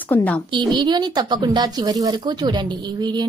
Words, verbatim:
తెలుసుకుందాం. ఈ వీడియోని తప్పకుండా చివరి వరకు చూడండి. ఈ వీడియో